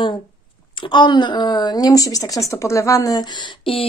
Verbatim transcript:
On nie musi być tak często podlewany i